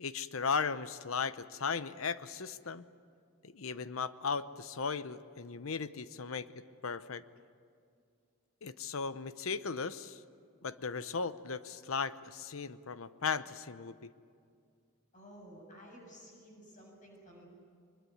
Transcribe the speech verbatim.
Each terrarium is like a tiny ecosystem. They even map out the soil and humidity to make it perfect. It's so meticulous, but the result looks like a scene from a fantasy movie.